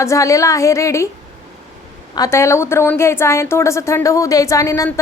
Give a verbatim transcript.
झालेला आहे रेडी. आता ह्याला उतरवून घ्यायचं आहे, थोडंसं थंड होऊ द्यायचं आणि नंतर